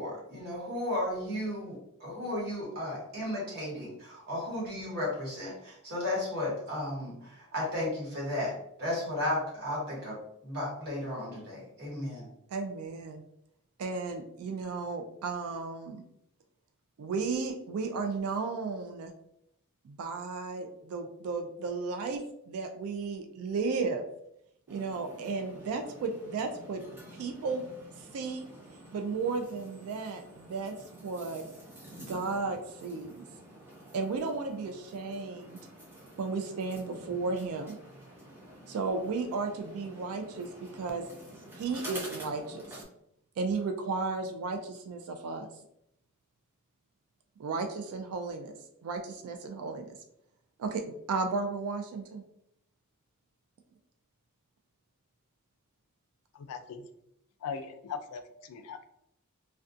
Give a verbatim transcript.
for? You know, who are you, who are you uh, imitating, or who do you represent? So that's what, um, I thank you for that. That's what I'll, I'll think about later on today. Amen. Amen. And, you know, um, we, we are known by the, the, the life that we live, you know, and that's what, that's what people see, but more than that, that's what God sees. And we don't want to be ashamed when we stand before him. So we are to be righteous because he is righteous, and he requires righteousness of us. Righteous and holiness, righteousness and holiness. Okay, uh, Barbara Washington. I'm back in. Oh yeah, I'll flip it coming out.